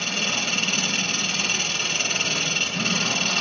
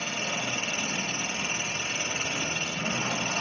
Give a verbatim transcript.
(no speech)